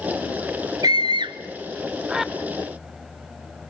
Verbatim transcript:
(no speech)